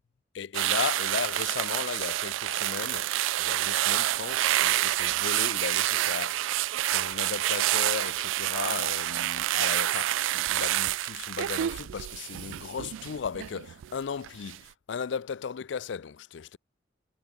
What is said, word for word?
Et, et là, et là, récemment, là, il y a quelques semaines, il y a deux semaines, je pense, il s'est volé, il a laissé sa, son adaptateur, et cetera. Euh, à la, enfin, il a mis tout son bagage en foot parce que c'est une grosse tour avec un ampli, un adaptateur de cassette. Donc, je te, je te